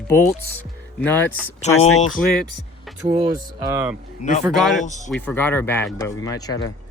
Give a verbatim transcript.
bolts, nuts, plastic tools. clips, tools. Um, we forgot it, we forgot our bag, but we might try to